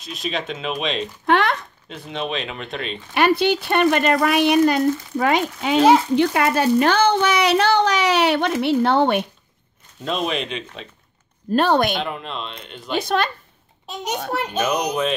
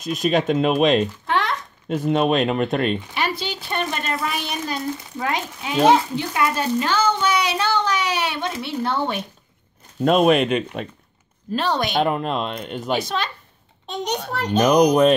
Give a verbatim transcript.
She, she got the no way. Huh? This is no way, number three. And she turned by the Ryan, and right? And yeah. you got the no way, no way. What do you mean, no way? No way, dude. Like. No way. I don't know. It's like. This one? And this one no is. No way.